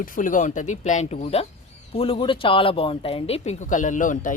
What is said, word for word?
బ్యూటిఫుల్గా ఉంటుంది ప్లాంట్ కూడా. పూలు కూడా చాలా బాగుంటాయండి, పింక్ కలర్లో ఉంటాయి.